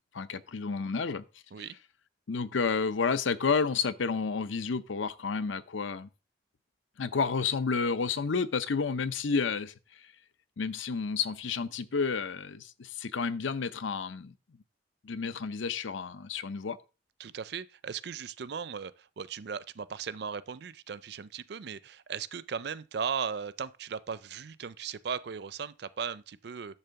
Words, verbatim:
enfin qui a plus ou moins mon âge. Oui. Donc heu, voilà, ça colle, on s'appelle en en visio pour voir quand même à quoi à quoi ressemble, heu, ressemble l'autre. Parce que bon, même si, heu, c même si on s'en fiche un petit peu, heu, c c'est quand même bien de mettre un de mettre un visage sur un sur une voix. Tout à fait. Est-ce que justement, heu, bon tu me l'as tu m'as partiellement répondu, tu t'en fiches un petit peu, mais est-ce que quand même tu as, heu, tant que tu l'as pas vu, tant que tu sais pas à quoi il ressemble, tu as pas un petit peu, heu